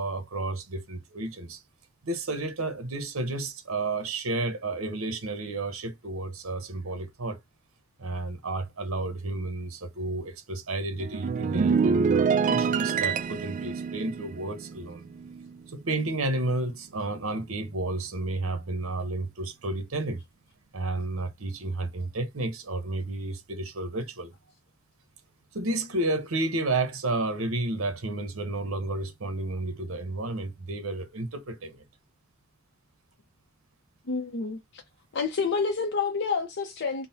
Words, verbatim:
across different regions. This suggests uh, this suggests a shared uh, evolutionary uh, shift towards uh, symbolic thought, and art allowed humans uh, to express identity, belief, and uh, emotions that couldn't be explained through words alone. So, painting animals on, on cave walls may have been uh, linked to storytelling and uh, teaching hunting techniques or maybe spiritual ritual. So these crea- creative acts uh, reveal that humans were no longer responding only to the environment; they were interpreting it. Mhm. And symbolism probably also strength